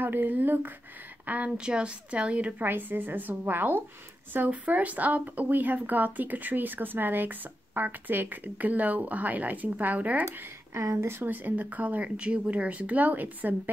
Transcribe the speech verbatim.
how they look and just tell you the prices as well. So first up we have got the Catrice Cosmetics Arctic Glow Highlighting Powder, and this one is in the color Jupiter's Glow. It's a